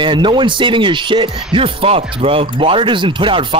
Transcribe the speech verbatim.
and no one's saving your shit, you're fucked, bro. Water doesn't put out fire.